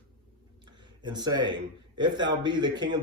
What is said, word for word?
and saying, If thou be the King of